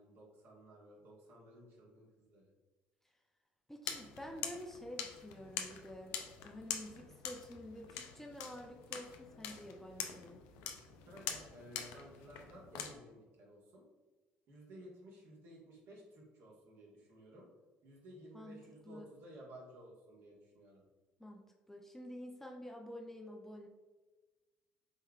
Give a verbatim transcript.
doksanlar böyle doksanların çılgın kızları. Peki ben böyle şey düşünüyorum bir de. Hani müzik seçiminde Türkçe mi ağırlıklı olsun sence yabancı mı? Evet, yabancılardan en yenilikler olsun. yüzde yetmiş yüzde yetmiş beş Türkçe olsun diye düşünüyorum. yüzde yirmi beş yüzde otuz da yabancı olsun diye düşünüyorum. Mantıklı. Şimdi insan bir aboneyim abone